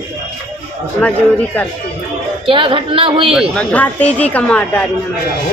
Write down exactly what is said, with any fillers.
मजदूरी करती है। क्या घटना हुई? भातीजी का मार डाली हमें।